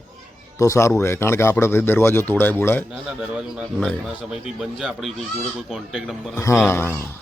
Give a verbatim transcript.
તો સારું રહે, કારણ કે આપણે દરવાજો તોડાય બોડાય નહીં. સમયથી બંધ છે, આપણી જોડે કોઈ કોન્ટેક્ટ નંબર. હા,